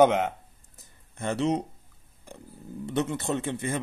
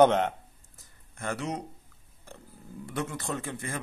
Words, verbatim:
رابعة هادو دوك ندخل كم فيها